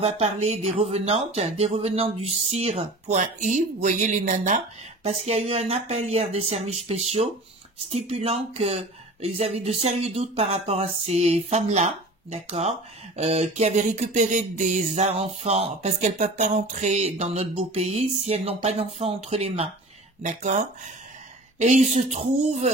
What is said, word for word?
On va parler des revenantes, des revenantes du cire.i, vous voyez les nanas, parce qu'il y a eu un appel hier des services spéciaux stipulant qu'ils avaient de sérieux doutes par rapport à ces femmes-là, d'accord, euh, qui avaient récupéré des enfants, parce qu'elles ne peuvent pas rentrer dans notre beau pays si elles n'ont pas d'enfants entre les mains, d'accord. Et il se trouve